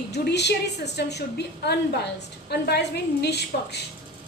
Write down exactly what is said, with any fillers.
Judiciary system should be unbiased. Unbiased means निष्पक्ष.